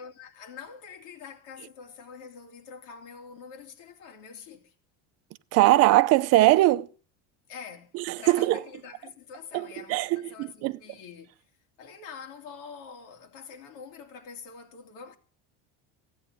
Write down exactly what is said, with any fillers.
Não ter que lidar com a situação, eu resolvi trocar o meu número de telefone, meu chip. Caraca, sério? É, pra não ter que lidar com a situação. E era uma situação assim que. Falei, não, eu não vou. Eu passei meu número pra pessoa, tudo, vamos.